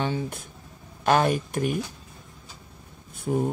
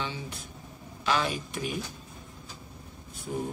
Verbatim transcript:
and I three to